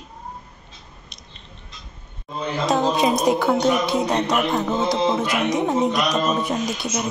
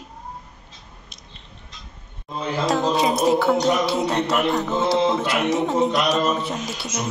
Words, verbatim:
तो फ्रेंड्स देखते दादा भागवत पढ़ुं माने गीत पढ़ुं देखिए।